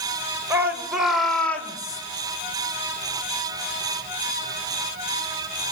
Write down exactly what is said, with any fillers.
Advance!